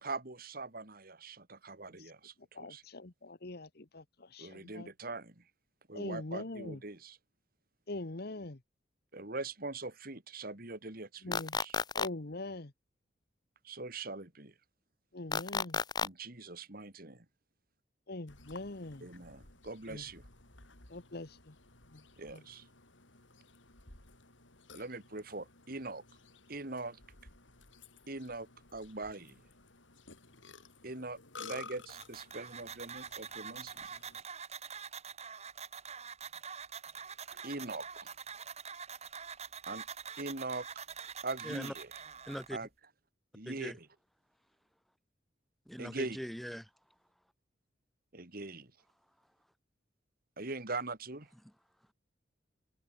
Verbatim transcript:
Kabo Sabanaya Shatakabarias. We redeem the time. We wipe out evil days. Amen. The response of faith shall be your daily experience. Amen. So shall it be. Amen. In Jesus' mighty name. Amen. Amen. God bless you. God bless you. Yes. So let me pray for Enoch. Enoch. Enoch Agbayi. Enoch. Did I get the spelling of your name or pronouncement? Enoch. And Enoch Agbayi. Enoch Agbayi. Enoch Agbayi, yeah. Again. Are you in Ghana too?